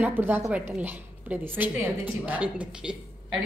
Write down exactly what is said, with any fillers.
అప్పుడు దాకా పెట్టనులే, ఇప్పుడే తీసుకెళ్ళి